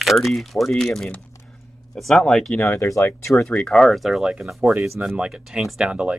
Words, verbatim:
thirty, forty. I mean, it's not like, you know, there's like two or three cars that are like in the forties and then like it tanks down to like